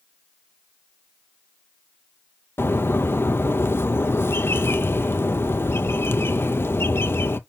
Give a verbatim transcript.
(no speech)